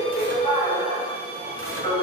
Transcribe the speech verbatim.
(no speech)